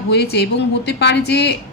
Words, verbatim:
হয়েছে এবং হতে পারে যে